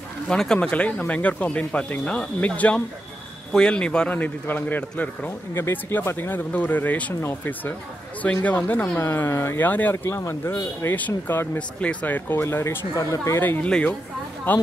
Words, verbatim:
வணக்கம் மக்களே, நம்ம எங்கே இருக்கோம் அப்படின்னு பார்த்தீங்கன்னா மிக்ஜாம் புயல் நிவாரண நிதி வழங்குற இடத்துல இருக்கிறோம். இங்கே பேசிக்கலாக பார்த்தீங்கன்னா இது வந்து ஒரு ரேஷன் ஆஃபீஸு. ஸோ இங்கே வந்து நம்ம யார் யாருக்கெல்லாம் வந்து ரேஷன் கார்டு மிஸ்பிளேஸ் ஆகிருக்கோ இல்லை ரேஷன் கார்டில் பேரே இல்லையோ அவங்க